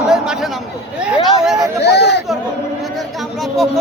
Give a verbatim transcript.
মাঠে নামবো, এদেরকে আমরা